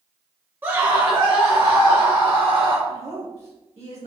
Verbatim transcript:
Oops. He is